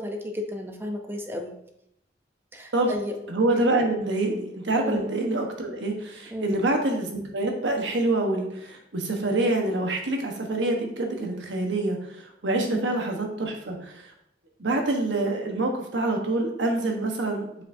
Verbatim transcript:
عليكِ جدًا، أنا فاهمة كويس أوي. بالضبط، طيب هو ده بقى اللي مضايقني، أنتِ عارفة اللي مضايقني أكتر إيه؟ إمم. إن بعد الذكريات بقى الحلوة وال والسفرية يعني لو هاحكي لِك على السفرية دي بجد كانت خيالية، وعِشنا فيها لحظات تحفة، بعد ال الموقف ده على طول أنزل مثلًا